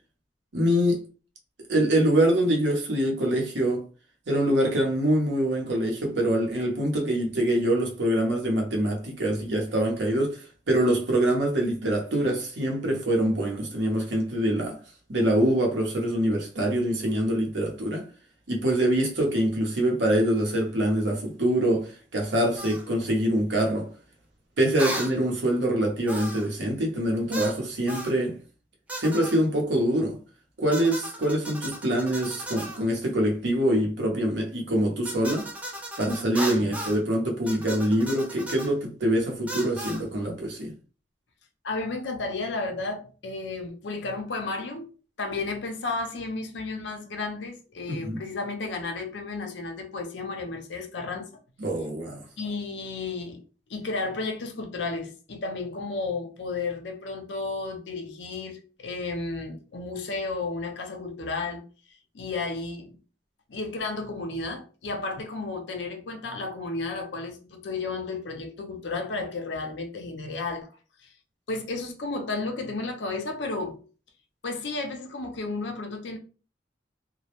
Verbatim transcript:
Mi, el, el lugar donde yo estudié el colegio era un lugar que era un muy, muy buen colegio, pero al- en el punto que llegué yo, los programas de matemáticas ya estaban caídos, pero los programas de literatura siempre fueron buenos. Teníamos gente de la, de la U B A, profesores universitarios enseñando literatura, y pues he visto que inclusive para ellos hacer planes a futuro, casarse, conseguir un carro, pese a tener un sueldo relativamente decente y tener un trabajo siempre, siempre ha sido un poco duro. ¿Cuáles, cuáles son tus planes con, con este colectivo y, propiamente, y como tú sola para salir en esto? De pronto publicar un libro, ¿qué, qué es lo que te ves a futuro haciendo con la poesía? A mí me encantaría, la verdad, eh, publicar un poemario. También he pensado así en mis sueños más grandes, eh, Ujú. precisamente ganar el Premio Nacional de Poesía María Mercedes Carranza Oh, wow. y, y crear proyectos culturales y también como poder de pronto dirigir em, un museo, una casa cultural y ahí ir creando comunidad y aparte como tener en cuenta la comunidad a la cual estoy llevando el proyecto cultural para que realmente genere algo. Pues eso es como tal lo que tengo en la cabeza, pero pues sí, hay veces como que uno de pronto tiene